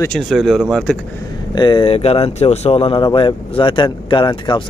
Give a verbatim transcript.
için söylüyorum artık. E, garantisi olan arabaya zaten garanti kapsamı